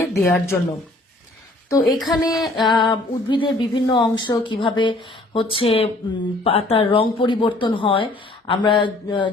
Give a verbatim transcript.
দেওয়ার জন্য। তো এখানে উদ্ভিদের বিভিন্ন অংশ কিভাবে হচ্ছে পাতার রং পরিবর্তন হয় আমরা